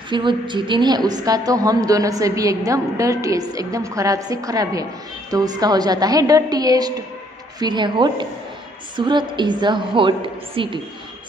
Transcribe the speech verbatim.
फिर वो जितिन है उसका तो हम दोनों से भी एकदम डर्टीएस्ट, एकदम ख़राब से ख़राब है, तो उसका हो जाता है डर्टीएस्ट। फिर है hot, Surat is a hot city.